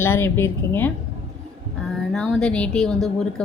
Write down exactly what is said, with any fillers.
எல்லோரும் எப்படி இருக்கீங்க? நான் வந்து நேற்று வந்து ஊருக்கு